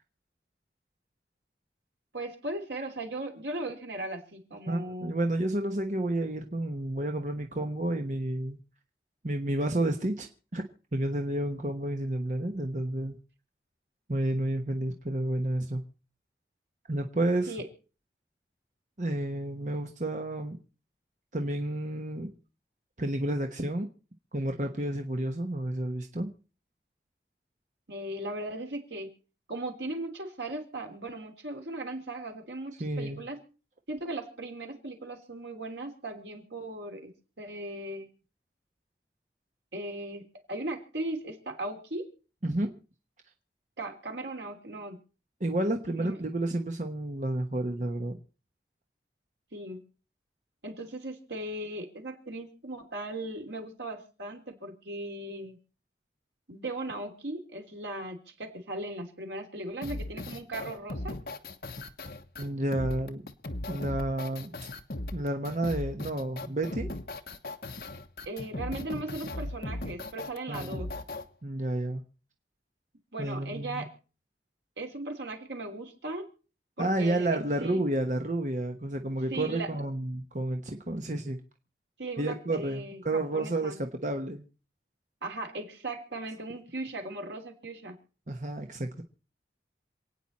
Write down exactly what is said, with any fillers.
Pues puede ser, o sea, yo, yo lo veo en general así, Ajá. como, Bueno, yo solo sé que voy a ir con, voy a comprar mi combo y mi, mi, mi vaso de Stitch, porque he tenido un combo en Cineplanet, entonces muy, muy feliz, pero bueno, eso. Después, sí, eh, me gusta también películas de acción, como Rápidos y Furiosos, no sé si has visto. eh, la verdad es de que como tiene muchas sagas, ta- bueno, mucho, es una gran saga, o sea, tiene muchas Sí, películas, siento que las primeras películas son muy buenas, también por, este, eh, hay una actriz, esta Aoki, ujú. Ca- Cameron Aoki, no, Igual las no primeras me, películas siempre son las mejores, la verdad. sí. Entonces, este, esa actriz como tal me gusta bastante porque Debo Naoki es la chica que sale en las primeras películas, la que tiene como un carro rosa. Ya, la, la hermana de, no, Betty. Eh, realmente no me sé los personajes, pero sale en la Ah, dos. ya, ya. Bueno, ella El- es un personaje que me gusta Ah, ya porque la, en la sí, rubia, la rubia, o sea, como que sí, corre la, con, con el chico. Sí, sí. sí, Ella una corre, eh, carro rosa japonesa. descapotable. Ajá, exactamente, un fuchsia, como rosa fuchsia. Ajá, exacto.